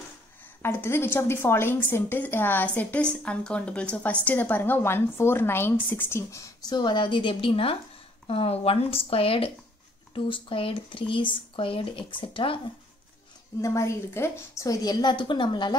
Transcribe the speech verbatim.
அடுத்தது which of the following set is, uh, set is uncountable. So first இத பாருங்க one four nine sixteen. So அதாவது இது எப்படின்னா uh, one squared two squared three squared etc. இந்த மாதிரி இருக்கு. So இது எல்லாத்துக்கும் நம்மளால